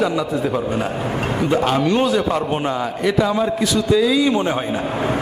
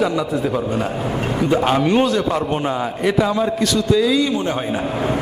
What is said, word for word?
জান্নাতে যেতে পারবে না, কিন্তু আমিও যে পারবো না এটা আমার কিছুতেই মনে হয় না।